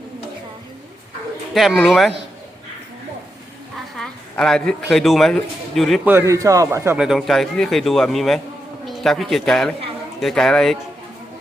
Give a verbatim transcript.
แก้มมึงรู้ไหมอะคะอะไรที่เคยดูไหมยูทูบเบอร์ที่ชอบชอบในดวงใจที่เคยดูมีไหมจากพี่เกียรติไก่อะไรเกียรติไก่อะไร